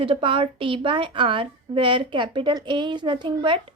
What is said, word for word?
to the power t by r, where capital A is nothing but